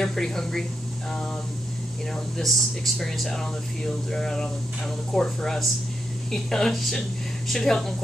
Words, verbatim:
I'm pretty hungry. Um, you know, this experience out on the field or out on the, out on the court for us, you know, should should help them.